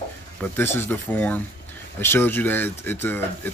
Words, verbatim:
But this is the form. It shows you that it's a it's